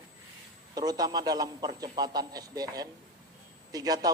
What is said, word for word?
terutama dalam percepatan S D M. Tiga tahun